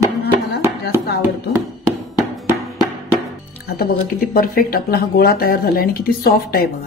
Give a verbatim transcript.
म्हणून हा मला जास्त आवडतो. आता बघा किती परफेक्ट आपला हा गोळा तयार झाला आणि किती सॉफ्ट आहे बघा.